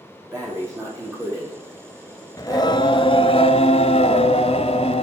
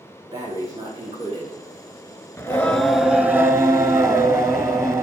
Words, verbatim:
Batteries not included.